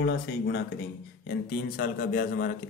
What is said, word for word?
थोड़ा सा ही गुणा करेंगे, यानी तीन साल का ब्याज हमारा कितना